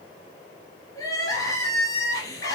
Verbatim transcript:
(no speech)